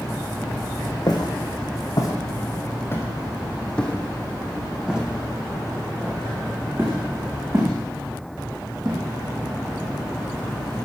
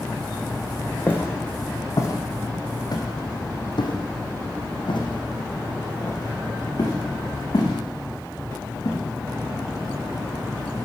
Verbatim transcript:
(no speech)